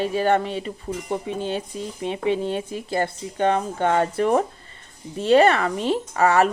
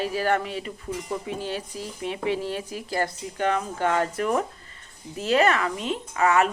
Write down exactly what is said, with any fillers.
এই যে আমি একটু ফুলকপি নিয়েছি, পেঁপে নিয়েছি, ক্যাপসিকাম, গাজর দিয়ে আমি আর আলু